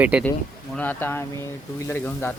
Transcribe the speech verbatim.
भेटे ते म्हणून आता आम्ही टू व्हीलर घेऊन जात